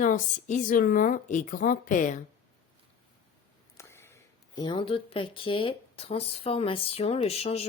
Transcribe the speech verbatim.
Silence, isolement et grand-père. Et en d'autres paquets, transformation, le changement.